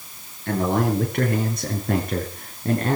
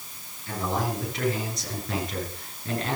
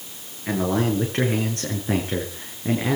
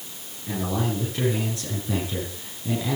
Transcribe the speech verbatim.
And the lion licked her hands and thanked her, and